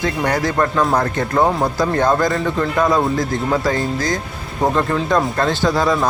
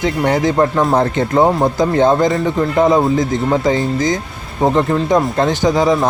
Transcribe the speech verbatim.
మెహదీపట్నం మార్కెట్లో మొత్తం యాభై రెండు క్వింటాల ఉల్లి దిగుమతి అయింది. ఒక క్వింటం కనిష్ట ధర